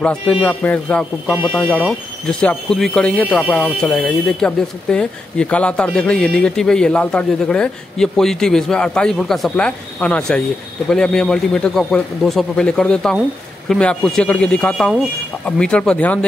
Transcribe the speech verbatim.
रास्ते में आप मैं आपको काम बताने जा रहा हूँ जिससे आप खुद भी करेंगे तो आपका आराम चलाएगा। ये देखिए आप देख सकते हैं ये काला तार देख रहे हैं ये निगेटिव है, ये लाल तार जो देख रहे हैं ये पॉजिटिव है। इसमें अड़तालीस वोल्ट का सप्लाई आना चाहिए। तो पहले मैं मल्टीमीटर को आपको दो सौ पे पहले कर देता हूँ, फिर मैं आपको चेक करके दिखाता हूँ। अब मीटर पर ध्यान दें।